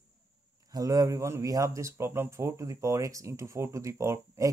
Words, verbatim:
Hello everyone, we have this problem four to the power x into four to the power x